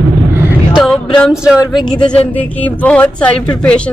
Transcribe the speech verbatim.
तो ब्रह्म सरोवर पे गीता जयंती की बहुत सारी प्रिपरेशन